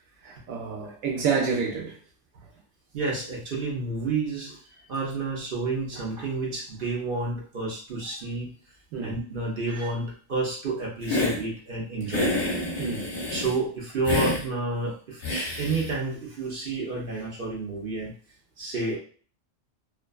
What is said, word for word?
uh, exaggerated. Yes, actually, movies are uh, showing something which they want us to see, and Hmm. uh, they want us to appreciate it and enjoy it. So if you're uh, if anytime if you see a dinosaur in movie and say